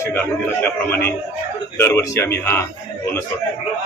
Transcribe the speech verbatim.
घालून दिला त्याप्रमाणे दरवर्षी आम्ही हा बोनस वाटतो।